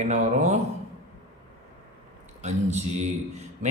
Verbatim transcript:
என்ன வரும்? அஞ்சு.